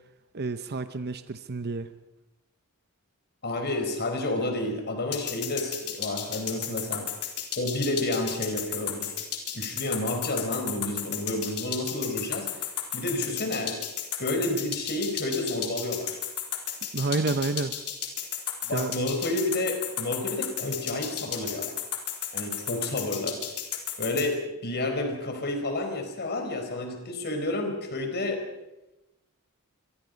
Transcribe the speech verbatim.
e, sakinleştirsin diye. Abi sadece o da değil. Adamın şeyi de var. Hani nasıl desem. O bile bir an şey yapıyor. Düşünüyor ne yapacağız lan bu buzbunu. Böyle buzbunu nasıl öldüreceğiz? Bir de düşünsene. Böyle bir şeyi köyde zorbalıyorlar. Aynen aynen. Bak Naruto'yu bir de Naruto bir de acayip sabırlı ya. Yani çok sabırlı. Böyle bir yerde bir kafayı falan yese var ya sana ciddi söylüyorum köyde